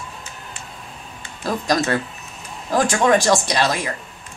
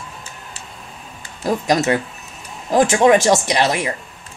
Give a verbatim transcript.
Oh, coming through. Oh, triple red shells, get out of here.